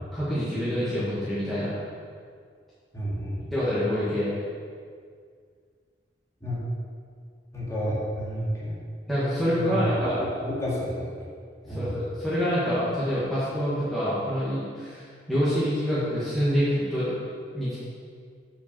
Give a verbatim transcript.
各自自分の意見を持ってるみたいな。っうんうん。てことで、こういう系。な、なんか、なんだっけ。なんか、それか、なんか、ルカスだっけ。うん。そうそう、それがなんか、例えばパソコンとか、このい量子力学が進んでいくと、に